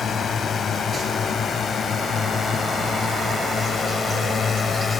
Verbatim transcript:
(no speech)